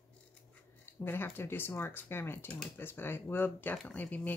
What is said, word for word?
I'm going to have to do some more experimenting with this, but I will definitely be making